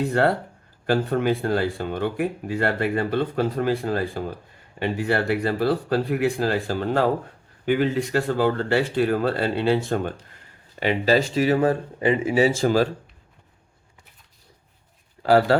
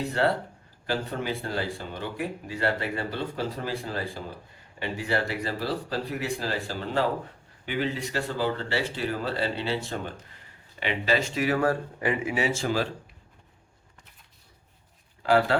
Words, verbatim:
These are conformational isomer. Okay, these are the example of conformational isomer, and these are the example of configurational isomer. Now we will discuss about the diastereomer and enantiomer. And diastereomer and enantiomer are the